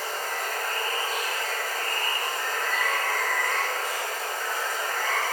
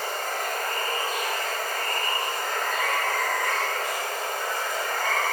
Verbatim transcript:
(no speech)